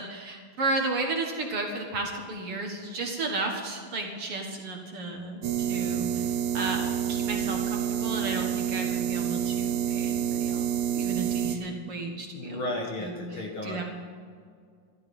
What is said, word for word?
For the way that it's been going for the past couple of years, it's just enough t like, just enough to to, uh, keep myself comfortable, and I don't think I'm gonna be able to pay anybody else even a decent wage to be able Right, yeah, to to take do on that